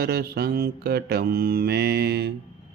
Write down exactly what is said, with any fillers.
संकटं मे